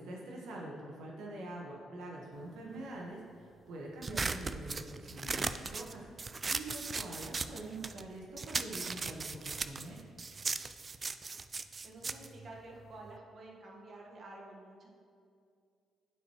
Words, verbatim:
está estresado por falta de agua, plagas o enfermedades, puede cambiar el nivel de toxinas de las hojas. Y los koalas pueden notar esto cuando dicen que comer. Eso significa que los koalas pueden cambiar de árbol muchas